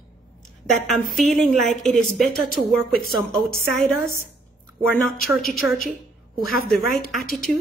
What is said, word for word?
that I'm feeling like it is better to work with some outsiders who are not churchy churchy, who have the right attitude.